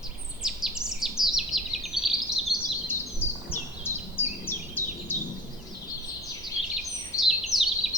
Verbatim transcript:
(no speech)